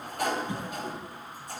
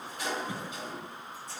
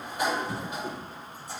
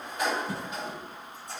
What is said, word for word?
(no speech)